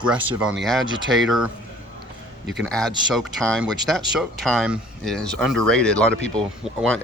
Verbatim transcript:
aggressive on the agitator. You can add soak time, which that soak time is underrated. A lot of people want